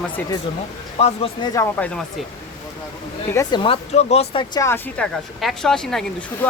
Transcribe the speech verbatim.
আমার সেটের জন্য পাঁচ গজ নিয়ে জামা পায়জামার সেট, ঠিক আছে? মাত্র গজ থাকছে আশি টাকা, একশো আশি না কিন্তু, শুধু